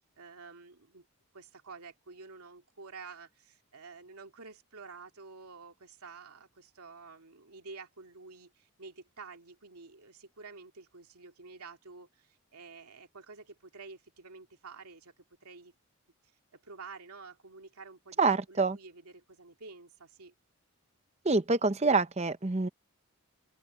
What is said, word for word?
Ehm, questa cosa, ecco, io non ho ancora ehm, non ho ancora esplorato questa questo, mhmm, idea con lui nei dettagli, quindi, uhm, sicuramente il consiglio che mi hai dato è è qualcosa che potrei effettivamente fare, cioè che potrei, mhmm, provare, no, a comunicare un po' di più con Certo. lui e vedere cosa ne pensa, sì. Sì, poi considera che, mhmm